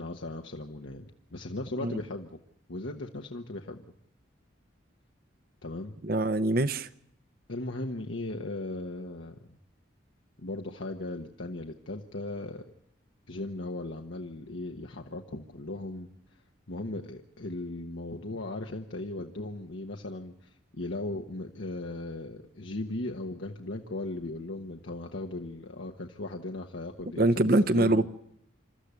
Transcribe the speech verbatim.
عصر على نفسه ليمونة، بس في نفس الوقت مم. بيحبه، وزد في نفس الوقت بيحبه. تمام. يعني مش المهم ايه، آه برضو حاجة للتانية للتالتة، جن هو اللي عمال ايه يحركهم كلهم. المهم الموضوع، عارف انت ايه، ودهم ايه مثلا، يلاقوا م- آه، جي بي او جانك بلانك هو اللي بيقول لهم انتوا هتاخدوا ال- اه كان في واحد هنا هياخد ايه بلانك بلانك ماله؟ فلوسكم.